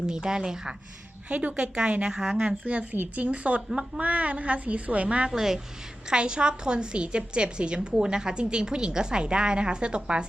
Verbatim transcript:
นี้ได้เลยค่ะให้ดูไกลๆนะคะงานเสื้อสีจริงสดมากๆนะคะสีสวยมากเลยใครชอบโทนสีเจ็บๆสีชมพูนะคะจริงๆผู้หญิงก็ใส่ได้นะคะเสื้อตกปลา